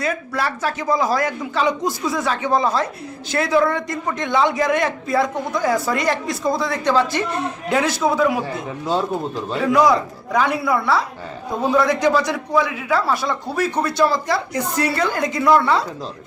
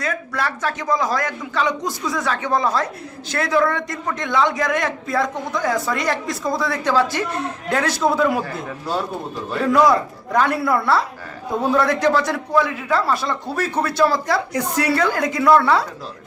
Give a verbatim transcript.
Jet black যাকে বলা হয়, একদম কালো কুচকুচে যাকে বলা হয়, সেই ধরনের তিন পটি লাল গিয়ারের এক পেয়ার কবুতর, সরি এক পিস কবুতর দেখতে পাচ্ছি ড্যানিশ কবুতরের মধ্যে। নর কবুতর ভাই, নর রানিং নর না? তো বন্ধুরা দেখতে পাচ্ছেন কোয়ালিটিটা মাশাআল্লাহ খুবই খুবই চমৎকার। এই সিঙ্গেল এটা কি নর না?